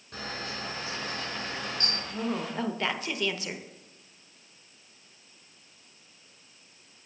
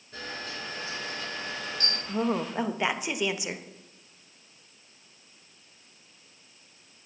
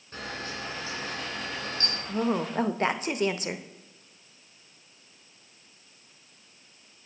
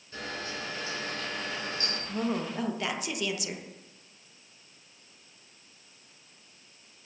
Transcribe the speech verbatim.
Oh, oh, that's his answer.